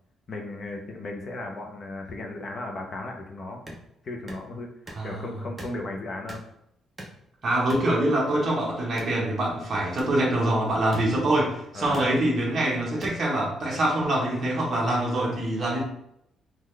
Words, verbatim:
mình thì mình sẽ là bọn uh, thực hiện dự án và báo cáo lại với chúng nó, chứ chúng nó cũng à. kiểu không không không điều hành dự án đâu. À, giống kiểu như là tôi cho bạn từng này tiền thì bạn phải cho tôi lệnh đầu dòng là bạn làm gì cho tôi, sau à. đấy thì đến ngày nó sẽ check xem là tại sao không làm như thế, hoặc là làm được rồi thì làm đi